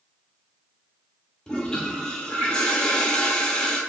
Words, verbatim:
(no speech)